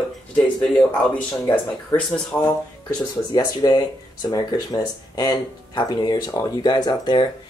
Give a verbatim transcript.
Today's video, I'll be showing you guys my Christmas haul. Christmas was yesterday, so Merry Christmas and Happy New Year to all you guys out there.